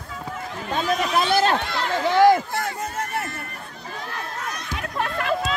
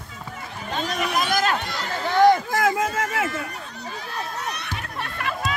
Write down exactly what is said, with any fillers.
Dale, dale, dale.